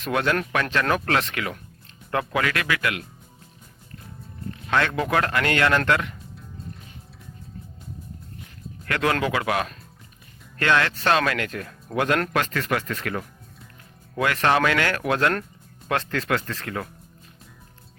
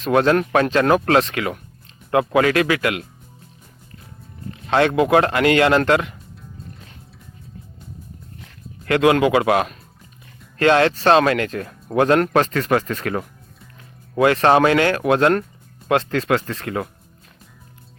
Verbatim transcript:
वजन पंच्याण्णव plus kilo, top quality beetle. हा एक बोकड आणि यानंतर हे दोन बोकड पहा. हे आहेत सहा महिन्याचे, वजन पस्तीस पस्तीस किलो. वय सहा महिने, वजन पस्तीस पस्तीस किलो.